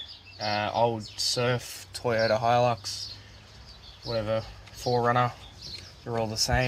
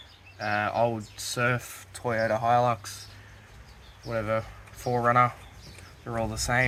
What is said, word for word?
uh, old Surf, Toyota Hilux, whatever, four runner, they're all the same.